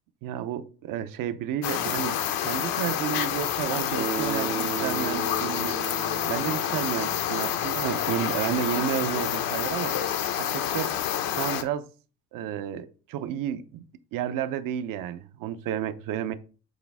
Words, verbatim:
Ya bu e, şey bireyi de hani kendi tercihini yoksa ben eğitim hayatını istenmeyen birisiyim. Ben de istenmeyen birisiyim aslında. Hani yeni, ben de yeni mezun oldum sayılır ama sektör şu an biraz e, çok iyi yerlerde değil yani. Onu söylemek söylemek